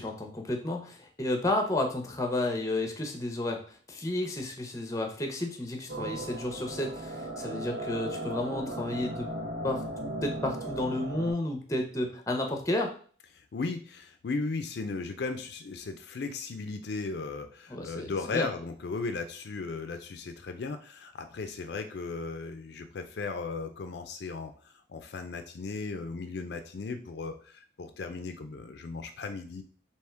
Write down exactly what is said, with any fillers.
j'entends complètement et heu, par rapport à ton travail, heu, est-ce que c'est des horaires fixes? Est-ce que c'est des horaires flexibles? Tu me disais que tu travaillais sept jours sur sept. Ça veut dire que tu peux vraiment travailler de partout, peut-être partout dans le monde ou peut-être, heu, à n'importe quelle heure? Oui, oui, oui, oui, c'est une j'ai quand même su cette flexibilité, heu Oh bah, heu, c'est c'est bien. d'horaire, donc heu, oui, oui, là-dessus, heu, là-dessus, c'est très bien. Après, c'est vrai que je préfère, heu, commencer en en fin de matinée, heu, au milieu de matinée pour, heu, pour terminer comme, heu, je mange pas à midi.